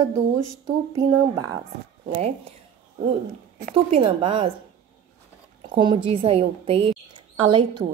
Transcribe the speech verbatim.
dos tupinambás, né? O Tupinambás, como diz aí o texto, a leitura.